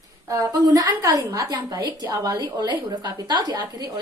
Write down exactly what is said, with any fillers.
E, penggunaan kalimat yang baik diawali oleh huruf kapital, diakhiri oleh